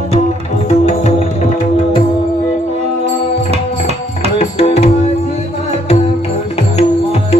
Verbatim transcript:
(no speech)